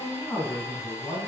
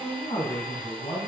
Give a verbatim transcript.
Oh, we're ready for one.